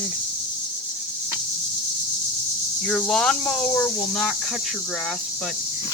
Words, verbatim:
your lawnmower will not cut your grass, but